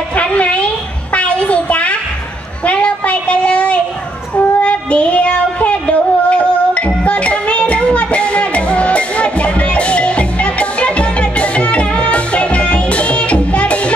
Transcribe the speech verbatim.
ฉันไหมไปสิจ๊ะงั้นเราไปกันเลยแวบเดียวแค่ดูก็ทำให้รู้ว่าเธอน่าดูหัวใจ